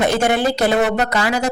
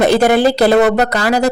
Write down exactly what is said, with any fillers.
ಇದರಲ್ಲಿ ಕೆಲವೊಬ್ಬ ಕಾಣದ